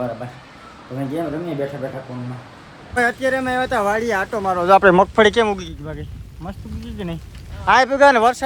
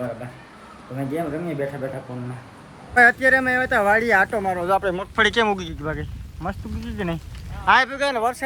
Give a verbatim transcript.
બરાબર તમે જેમ રમીએ બેઠા બેઠા ફોનમાં. અત્યારે અમે આવ્યા હતા વાડી આટો મારો. આપણે મગફળી કેમ ઉગી ગઈ બાકી મસ્ત ઉગી ગઈ કે નહીં? હા ભેગા ને વરસાદ